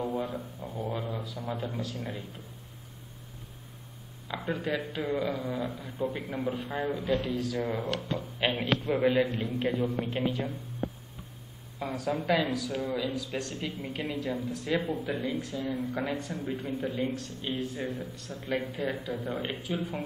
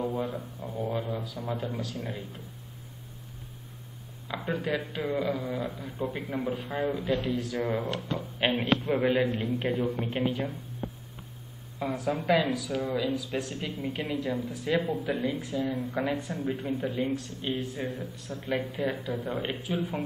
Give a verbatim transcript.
our our some other machinery too. After that, uh, topic number five, that is uh, an equivalent linkage of mechanism. Uh, sometimes uh, in specific mechanism, the shape of the links and connection between the links is uh, such like that uh, the actual function